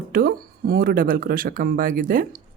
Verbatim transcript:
ಒಟ್ಟು ಮೂರು double crochet ಕಂಬ ಆಗಿದೆ.